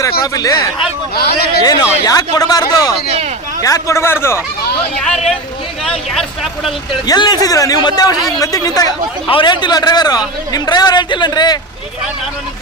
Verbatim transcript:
ಕಾಫಿಲಿ ಏನು ಯಾಕೆ ಕೊಡಬಾರ್ದು ಯಾಕೆ ಕೊಡಬಾರ್ದು ಎಲ್ಲಿ ನಿಲ್ಸಿದ್ರ ನೀವು ಮಧ್ಯ ಮಧ್ಯಕ್ಕೆ ನಿಂತಾಗ ಅವ್ರು ಹೇಳ್ತಿಲ್ವ ಡ್ರೈವರು ನಿಮ್ ಡ್ರೈವರ್ ಹೇಳ್ತಿಲ್ವನ್ರಿ